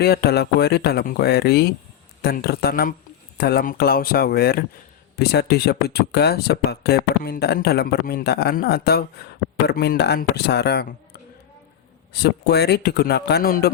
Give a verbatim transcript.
Query adalah query dalam query dan tertanam dalam klausa where. Bisa disebut juga sebagai permintaan dalam permintaan atau permintaan bersarang. Subquery digunakan untuk